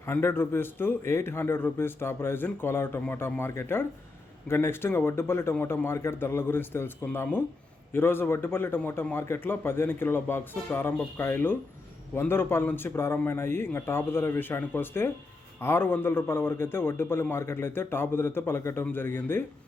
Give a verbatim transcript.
Hundred rupees to eight hundred rupees top praise in Kolar tomato marketed. ఇంకా next ఇంకా Vaddipalli tomato market ధరల గురించి తెలుసుకుందాము. ఈరోజు వడ్డిపల్లి టొమాటో మార్కెట్లో పదిహేను కిలోల బాక్సు ప్రారంభ కాయలు వంద రూపాయల నుంచి ప్రారంభమైనాయి. ఇంకా టాప్ ధర విషయానికి వస్తే ఆరు వందల రూపాయల వరకు అయితే వడ్డిపల్లి మార్కెట్లో అయితే టాప్ ధర అయితే పలకటం జరిగింది.